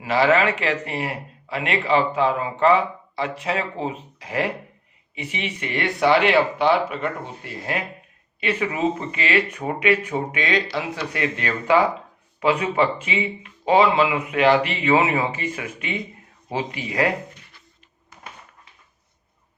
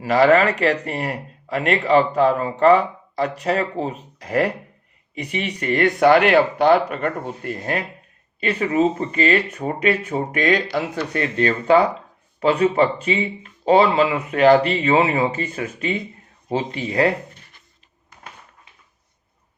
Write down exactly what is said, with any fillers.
नारायण कहते हैं अनेक अवतारों का अक्षय कोश है, इसी से सारे अवतार प्रकट होते हैं। इस रूप के छोटे छोटे अंश से देवता, पशु पक्षी और मनुष्य आदि योनियों की सृष्टि होती है।